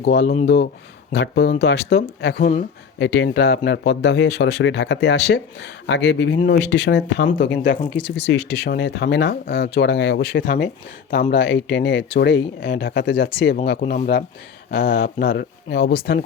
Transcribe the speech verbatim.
গোয়ালন্দ ঘাট পর্যন্ত আসতো। এখন এই ট্রেনটা আপনার পদ্মা হয়ে সরাসরি ঢাকাতে আসে। আগে বিভিন্ন স্টেশনে থামতো, কিন্তু এখন কিছু কিছু স্টেশনে থামে না, চুয়াডাঙ্গায় অবশ্যই থামে। তা আমরা এই ট্রেনে চড়েই ঢাকাতে যাচ্ছি এবং এখন আমরা আপনার অবস্থান